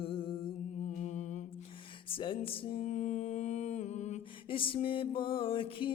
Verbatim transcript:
Sensin ismi baki